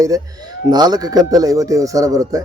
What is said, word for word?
ಇದೆ. ನಾಲ್ಕು ಕಂತಲ್ಲಿ ಐವತ್ತೈದು ಸಾವಿರ ಬರುತ್ತೆ.